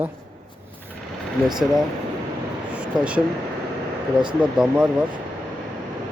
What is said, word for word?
Mesela şu taşın burasında damlar var.